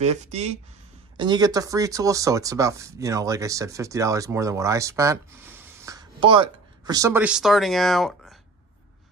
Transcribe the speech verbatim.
fifty and you get the free tool. So it's about, you know, like I said, fifty dollars more than what I spent. But for somebody starting out,